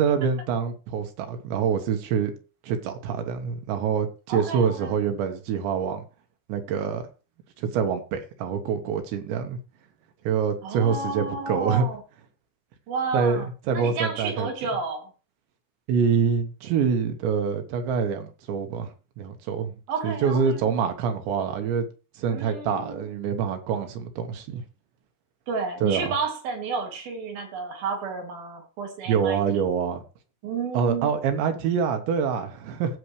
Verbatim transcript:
在那边当 postdoc， 然后我是去去找他这样，然后结束的时候原本是计划往那个就再往北，然后过国境这样，结果最后时间不够了。哦、哇！在在波士顿待多久？一去的大概两周吧，两周，其实就是走马看花啦，因为真的太大了，你没办法逛什么东西。对，对啊、你去 Boston， 你有去那个 Harvard 吗？或是 M I T？ 有啊有啊，嗯，哦哦 M I T 啦，对啦。